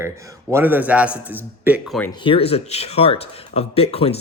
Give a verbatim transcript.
One of those assets is Bitcoin. Here is a chart of Bitcoin's